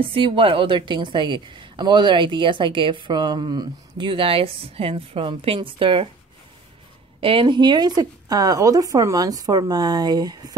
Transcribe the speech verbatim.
see what other things I, um, other ideas I get from you guys and from Pinster. And here is a uh, order for months for my